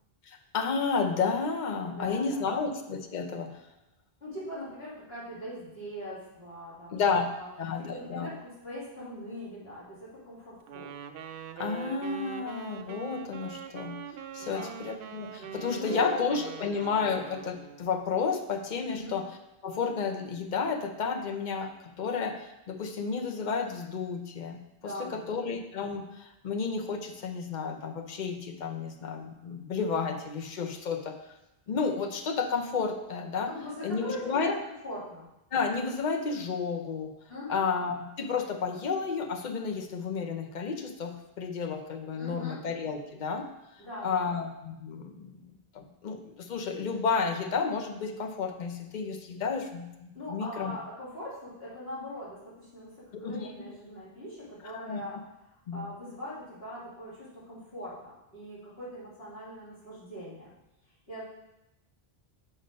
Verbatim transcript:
А, да! А я не знала, кстати, этого. Да, да-да-да. А, вот оно что. Всё, теперь я поняла. Потому что я тоже понимаю этот вопрос по теме, что комфортная дл еда- это та для меня, которая, допустим, не вызывает вздутие, после которой там мне не хочется, не знаю, там вообще идти там, не знаю, м, блевать или еще что-то. Ну, вот что-то комфортное, да, не вызывает да, не вызывает изжогу. А, ты просто поела ее, особенно если в умеренных количествах, в пределах как бы нормы тарелки, да. А, м, там, ну, слушай, любая еда может быть комфортной, если ты ее съедаешь в в микро Мгм. А. М.